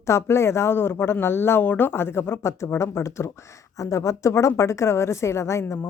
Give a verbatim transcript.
தாப்பில் ஏதாவது ஒரு படம் நல்லா ஓடும், அதுக்கப்புறம் பத்து படம் படுத்துரும். அந்த பத்து படம் படுக்கிற வரிசையில் தான் இந்த